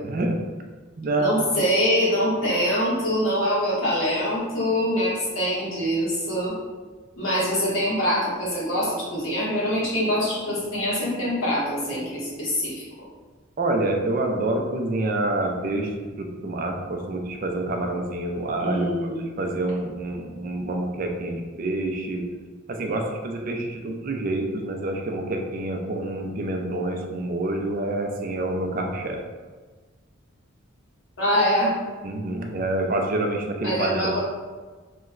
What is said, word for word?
Não Não. sei, não tento, não é o meu talento, me abstenho disso. Mas você tem um prato que você gosta de cozinhar? Geralmente quem gosta de cozinhar sempre tem um prato assim que é específico. Olha, eu adoro cozinhar peixe com frutos do mar. Gosto muito de fazer um camarãozinho no alho, gosto de Hum, fazer um, um- uma moquequinha de peixe. Assim, gosto de fazer peixe de todos os jeitos, mas eu acho que a moquequinha com pimentões, com molho, é assim, é o meu carro-chefe. ah, é. Uhum. É, eu faço geralmente naquele Mas eu não, panelão.